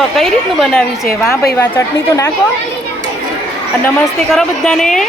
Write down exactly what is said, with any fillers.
કઈ રીતનું બનાવ્યું છે? વાહ ભાઈ વાહ, ચટણી તો નાખો. નમસ્તે કરો બધાને.